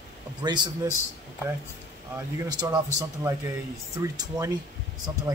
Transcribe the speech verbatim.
abrasiveness. Okay, uh, you're going to start off with something like a three twenty, something like